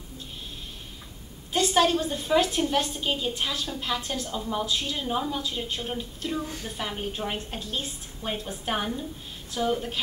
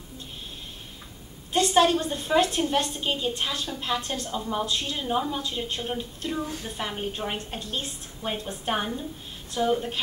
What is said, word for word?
This study was the first to investigate the attachment patterns of maltreated and non-maltreated children through the family drawings, at least when it was done. So the